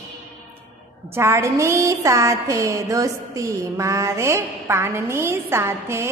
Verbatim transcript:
ઝાડની સાથે દોસ્તી મારે, પાનની સાથે